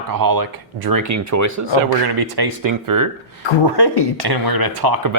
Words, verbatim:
alcoholic drinking choices okay. that we're going to be tasting through. Great. And we're going to talk about